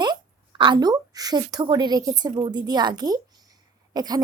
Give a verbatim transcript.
আলু সেদ্ধ করে রেখেছে বৌদিদি আগেই। এখানে